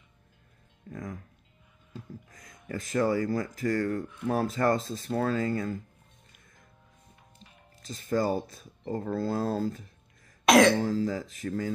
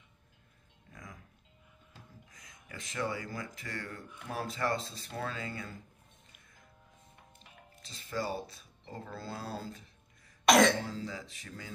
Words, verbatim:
Yeah. Yeah, Shelly went to Mom's house this morning and just felt overwhelmed knowing that she may